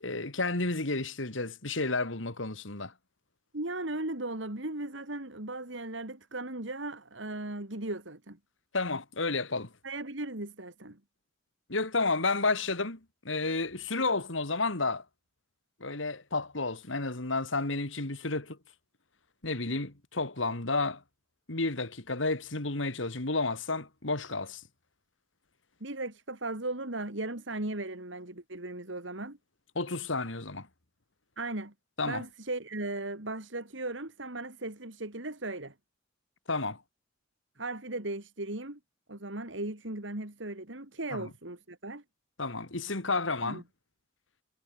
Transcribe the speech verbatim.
e, kendimizi geliştireceğiz bir şeyler bulma konusunda. Yani öyle de olabilir ve zaten bazı yerlerde tıkanınca e, gidiyor zaten. Tamam, öyle yapalım. Sayabiliriz istersen. Yok, tamam, ben başladım. E, süre olsun o zaman da böyle tatlı olsun. En azından sen benim için bir süre tut. Ne bileyim, toplamda bir dakikada hepsini bulmaya çalışayım. Bulamazsam boş kalsın. Bir dakika fazla olur da yarım saniye verelim bence birbirimize o zaman. otuz saniye o zaman. Aynen. Ben Tamam. şey e, başlatıyorum. Sen bana sesli bir şekilde söyle. Tamam. Harfi de değiştireyim. O zaman E'yi çünkü ben hep söyledim. K Tamam. olsun bu sefer. Tamam. İsim Kahraman.